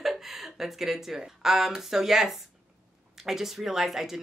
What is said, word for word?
Let's get into it. Um, so yes, I just realized I did